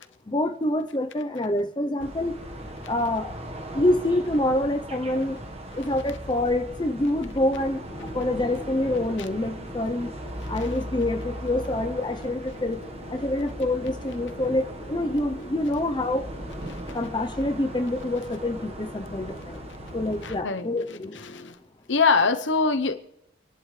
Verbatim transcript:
both towards welcome and others. For example, uh, you see tomorrow like someone is out at fault, so you would go and apologize from your own end, like sorry, I misbehaved with you. Sorry, I shouldn't have told, I shouldn't have told this to you. So like you know, you you know how compassionate you can be towards certain people some point of time. So like yeah, Correct. very true. Yeah, so you